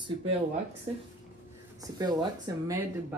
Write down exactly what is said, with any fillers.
Super Wax, Super Wax Med